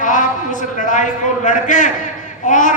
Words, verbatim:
आप उस लड़ाई को लड़के और